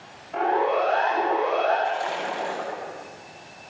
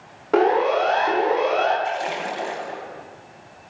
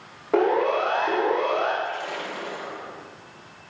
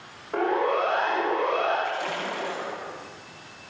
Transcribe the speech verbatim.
(no speech)